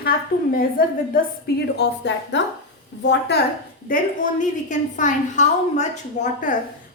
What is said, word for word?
have to measure with the speed of that the water. Then only we can find how much water